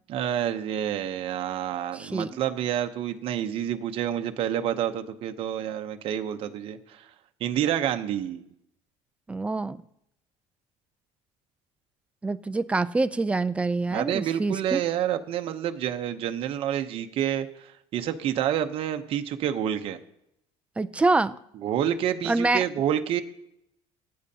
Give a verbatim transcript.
अरे यार, ठीक। मतलब यार तू इतना इजी से पूछेगा, मुझे पहले पता होता तो फिर तो यार मैं क्या ही बोलता तुझे। इंदिरा गांधी। वो मतलब तुझे काफी अच्छी जानकारी है यार अरे इस चीज बिल्कुल है की। यार, अपने मतलब जनरल नॉलेज, जीके, ये सब किताबें अपने पी चुके घोल के। अच्छा। घोल के पी और मैं चुके घोल के।